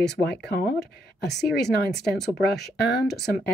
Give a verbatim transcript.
This white card, a Series nine stencil brush and some